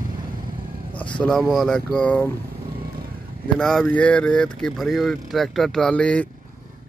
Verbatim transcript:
अस्सलामु अलैकुम जनाब। ये रेत की भरी हुई ट्रैक्टर ट्राली